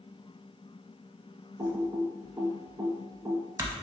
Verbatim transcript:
(no speech)